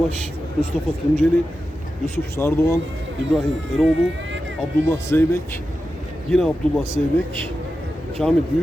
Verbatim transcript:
Mustafa Tunceli, Yusuf Sardoğan, İbrahim Eroğlu, Abdullah Zeybek, yine Abdullah Zeybek, Kamil Büyük